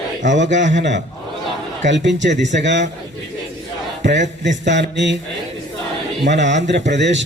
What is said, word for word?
అవగాహన కల్పించే దిశగా ప్రయత్నిస్తానని మన ఆంధ్రప్రదేశ్